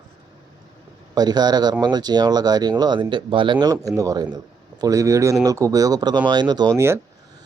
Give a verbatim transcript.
പരിഹാര കർമ്മങ്ങൾ ചെയ്യാനുള്ള കാര്യങ്ങളും അതിൻ്റെ ഫലങ്ങളും എന്ന് പറയുന്നത്. അപ്പോൾ ഈ വീഡിയോ നിങ്ങൾക്ക് ഉപയോഗപ്രദമായെന്ന് തോന്നിയാൽ